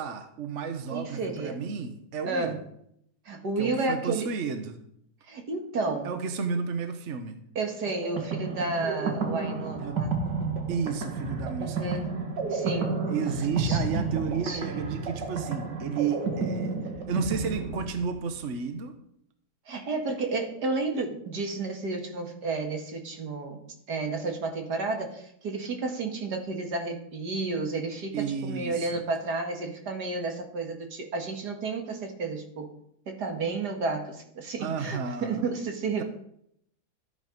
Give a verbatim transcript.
Ah, o mais Quem óbvio pra seria? mim é o Will, Ah, o que é o Will que é foi aquele. possuído. É o Então, que sumiu no primeiro filme. eu sei, o filho da Wynonna lá. Isso, filho da moça lá. Uhum. Sim. Existe, aí a teoria é de que, tipo assim, ele é, eu não sei se ele continua possuído. É, porque é, eu lembro disso nesse último, é, nesse último, é, nessa última temporada, que ele fica sentindo aqueles arrepios, ele fica, tipo, meio olhando Isso. pra trás, ele fica meio nessa coisa do tipo, a gente não tem muita certeza, tipo, você tá bem, meu gato? Assim, Aham. não sei se